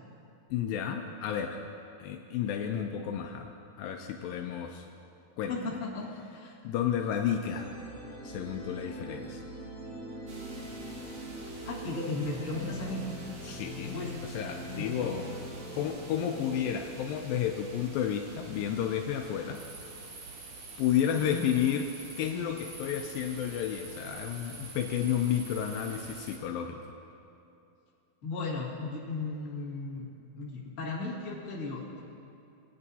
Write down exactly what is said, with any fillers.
Ya, a ver, eh, indaguemos un poco más, a, a ver si podemos... Cuéntame, ¿dónde radica, según tú, la diferencia? Ah, ¿y me preguntas a mí? Sí, bueno. O sea, digo, ¿cómo, cómo pudieras, cómo desde tu punto de vista, viendo desde afuera, pudieras definir qué es lo que estoy haciendo yo allí? O sea, un pequeño microanálisis psicológico. Bueno, yo- mm, para mí, yo te digo,